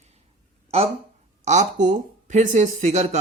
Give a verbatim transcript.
अब आपको फिर से इस फिगर का